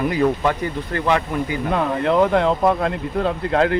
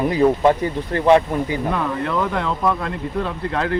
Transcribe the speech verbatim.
हांगा येवपाची दुसरी वाट म्हणटी ना येवदा येवपाक आनी भितर आमची गाडी